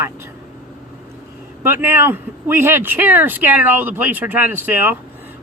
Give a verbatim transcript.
But now, we had chairs scattered all over the place we're trying to sell.